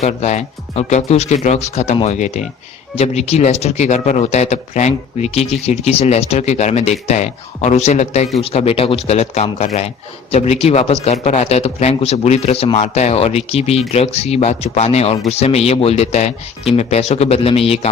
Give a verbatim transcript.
करता है और क्योंकि उसके ड्रग्स खत्म हो गए थे। जब रिकी लेस्टर के घर पर होता है तब फ्रैंक रिकी की खिड़की से लेस्टर के घर में देखता है और उसे लगता है कि उसका बेटा कुछ गलत काम कर रहा है। जब रिकी वापस घर पर आता है तो फ्रैंक उसे बुरी तरह से मारता है और रिकी भी ड्रग्स की बात छुपाने और गुस्से में ये बोल देता है कि मैं पैसों के बदले में ये काम